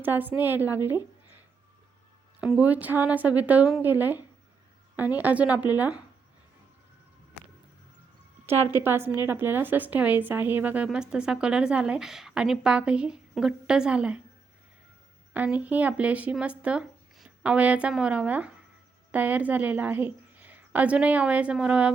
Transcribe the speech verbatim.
चाचणी यायला लागली. गूळ छान असा वितळून गेला आहे आणि अजून आपल्याला चार ते पाच मिनिट आपल्याला असंच ठेवायचं आहे. बघा मस्त असा कलर झाला आहे आणि पाकही घट्ट झाला आहे आणि ही आपली अशी मस्त आवळ्याचा मोरावळा तयार झालेला आहे. अजूनही आवळ्याचा मोरावळा